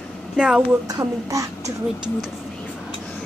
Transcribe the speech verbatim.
Now we're coming back to redo the favor.